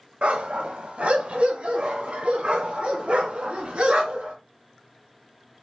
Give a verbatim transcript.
(no speech)